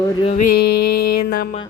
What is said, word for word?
ഗുരുവേ നമഃ.